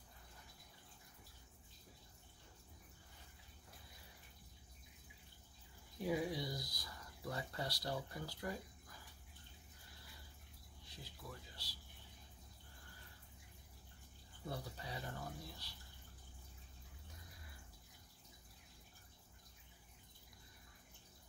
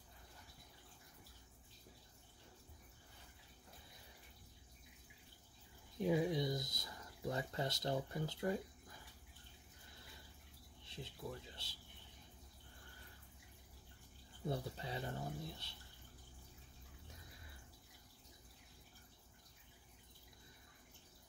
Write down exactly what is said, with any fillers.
Here is Black Pastel Pinstripe. She's gorgeous. Love the pattern on these.